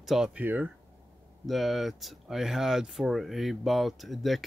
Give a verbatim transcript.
laptop here that I had for about a decade